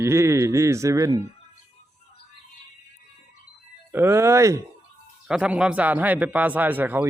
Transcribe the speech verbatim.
นี่นี่เซเว่นเอ้ยเขาทำความสะอาดให้ไปปาทรายใส่เขา